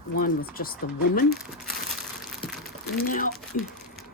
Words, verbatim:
one with just the woman. Now,